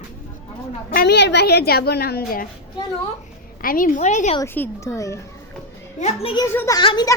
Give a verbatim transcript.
আমি আর বাইরে যাব না হামজা। কেন? আমি মরে যাব সিদ্ধ হয়ে। আপনি কি শুধু আমি